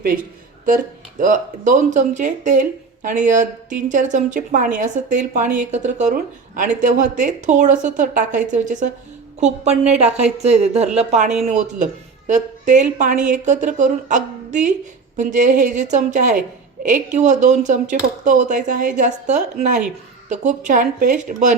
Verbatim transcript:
Paste. तर दोन चमचे तेल आणि तीन चार चमचे पाणी, असं तेल पाणी एकत्र करून आणि तेव्हा ते थोडंसं तर टाकायचं, म्हणजे असं खूप पण नाही टाकायचं, धरलं पाणी आणि ओतलं. तर तेल पाणी एकत्र करून अगदी म्हणजे हे जे चमचे आहे एक किंवा दोन चमचे फक्त ओतायचं आहे, जास्त नाही. तर खूप छान पेस्ट बन